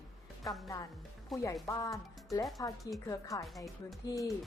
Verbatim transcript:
กำนันผู้ใหญ่บ้านและภาคีเครือข่ายในพื้นที่